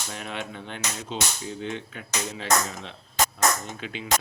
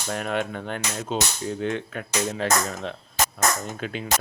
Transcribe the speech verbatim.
പതിനായിരം തന്നെ കോപ്പി ചെയ്ത് കട്ട് ചെയ്ത് ഉണ്ടാക്കിക്കണതാണ്. അപ്പം കട്ടിങ്